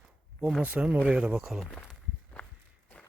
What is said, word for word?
O masanın oraya da bakalım.